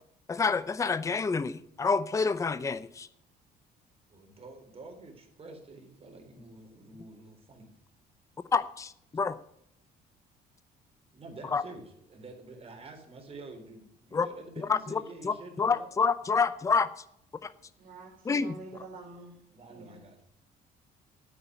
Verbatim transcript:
That's not a, that's not a game to me. I don't play them kind of games. Well, dog, dog expressed that he felt like he moved, moved a little funny. Bro. No, that's Rock. serious. That, I asked him, I said, yo, drop, drop, drop, drop, drop, drop, drop, drop, drop. Please.